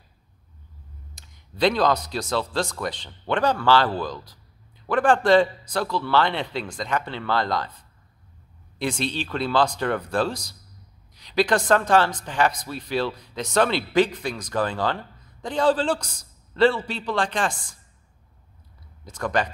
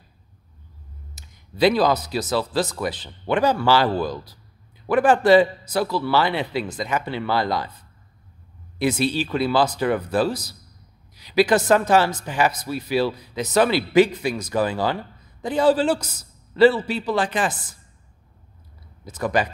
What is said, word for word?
Then you ask yourself this question: what about my world? What about the so-called minor things that happen in my life? Is he equally master of those? Because sometimes perhaps we feel there's so many big things going on that he overlooks little people like us. Let's go back